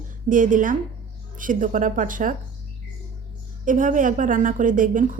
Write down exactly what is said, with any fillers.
দিয়ে দিলাম সিদ্ধ করা পাট শাক। এভাবে একবার রান্না করে দেখবেন।